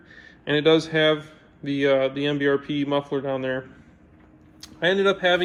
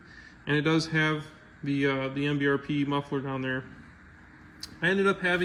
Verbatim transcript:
And it does have the uh, the M B R P muffler down there. I ended up having